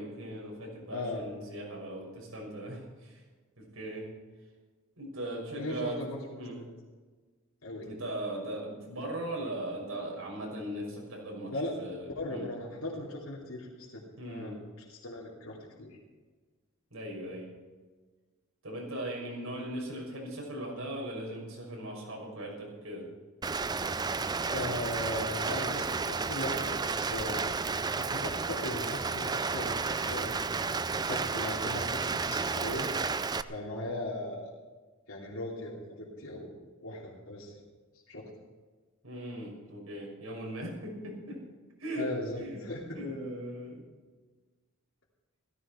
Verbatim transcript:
يمكن أنا فاتك بقى عشان آه سياحة بقى وتستمتع. اوكي. انت هي تشجع. شغلة برضه مم. أوي. انت ده في بره ولا انت عامة نفسك تحضر لا ماتش لا، في؟ بره بره، مم. أنا حضرت ماتشات هنا كتير في الاستاد، مم. آه، ماتشات الزمالك رحت كتير. ايوه ايوه. طب انت يعني من نوع الناس اللي بتحب تسافر لوحدها ولا لازم تسافر مع اصحابك وعيلتك وكده؟ آه يعني آه على حسب المكان، على حسب المكان. يعني لو مثلا هسافر السعودية فمعايا يعني مراتي أو خطيبتي أو واحدة واحدة بس، مش أكتر. امم اوكي يوما ما. أيوه بالظبط. آه،